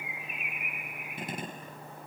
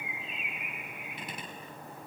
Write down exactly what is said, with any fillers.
(no speech)